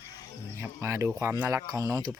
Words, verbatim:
ครับมาดูความน่ารักของน้องสุพ